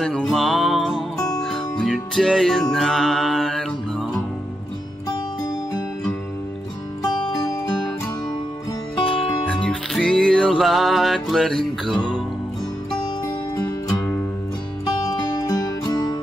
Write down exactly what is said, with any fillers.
along when you're day and night alone. And you feel like letting go.